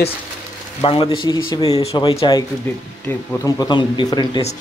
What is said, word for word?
test Bangladeshi হিসেবে সবাই চায় একটু প্রথম প্রথম ডিফারেন্ট টেস্ট